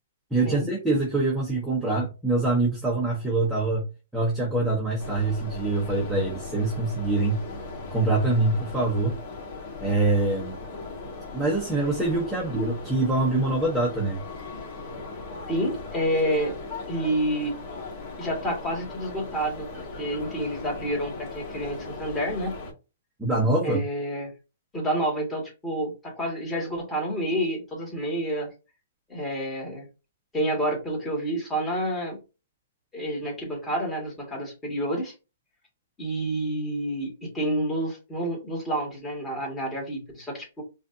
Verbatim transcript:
E eu tinha Sim. certeza que eu ia conseguir comprar. Meus amigos estavam na fila, eu tava, eu que tinha acordado mais tarde esse dia, eu falei pra eles, se eles conseguirem comprar pra mim, por favor. É, mas assim, né, você viu que abriram, que vão abrir uma nova data, né? Sim, é, e já tá quase tudo esgotado, porque, enfim, eles abriram para quem é cliente Santander, né? O da nova? É, o da Nova, então, tipo, tá quase, já esgotaram meia, todas as meias, é, tem agora, pelo que eu vi, só na, eh, na arquibancada, né, nas bancadas superiores, e, e tem nos, no- nos lounges, né, na, na área V I P, só que, tipo,